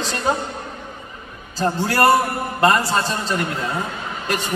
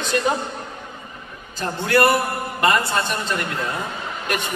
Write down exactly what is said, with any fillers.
자, 무려 만 사천 원짜리입니다.